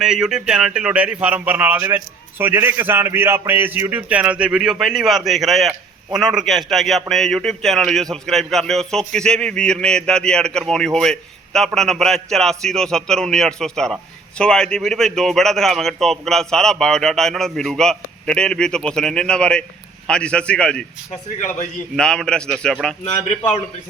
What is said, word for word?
YouTube channel Dhillon dairy farm Barnala ਦੇ ਵਿੱਚ। ਸੋ ਜਿਹੜੇ ਕਿਸਾਨ ਵੀਰ ਆਪਣੇ ਇਸ YouTube ਚੈਨਲ ਤੇ ਵੀਡੀਓ ਪਹਿਲੀ ਵਾਰ ਦੇਖ ਰਹੇ ਆ ਉਹਨਾਂ ਨੂੰ ਰਿਕਵੈਸਟ ਹੈ ਕਿ ਆਪਣੇ YouTube ਚੈਨਲ ਨੂੰ ਜੋ ਸਬਸਕ੍ਰਾਈਬ ਕਰ ਲਿਓ। ਸੋ ਕਿਸੇ ਵੀ ਵੀਰ ਨੇ ਇਦਾਂ ਦੀ ਐਡ ਕਰਵਾਉਣੀ ਹੋਵੇ ਤਾਂ ਆਪਣਾ ਨੰਬਰ ਹੈ ਚੁਰਾਸੀ ਦੋ ਸੱਤਰ ਉੱਨੀ ਅੱਠ ਸੌ ਸਤਾਰਾਂ। ਸੋ ਅੱਜ ਦੀ ਵੀਡੀਓ ਵਿੱਚ ਦੋ ਬੜਾ ਦਿਖਾਵਾਂਗੇ ਟੌਪ ਕਲਾਸ, ਸਾਰਾ ਬਾਇਓਡਾਟਾ ਇਹਨਾਂ ਨੂੰ ਮਿਲੂਗਾ। ਡਿਟੇਲ ਵੀਰ ਤੋਂ ਪੁੱਛ ਲੈਣੇ ਇਹਨਾਂ ਬਾਰੇ। हाँ जी सत श्री अकाल जी। सत श्री अकाल भाई जी। नाम एड्रैस दस्यो अपना। नाम मेरे पावनप्रीत